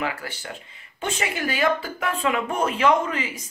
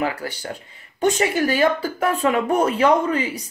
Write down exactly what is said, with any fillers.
arkadaşlar. Bu şekilde yaptıktan sonra bu yavruyu